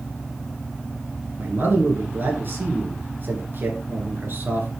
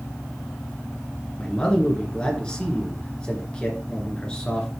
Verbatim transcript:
My mother will be glad to see you, said the kit, rubbing her soft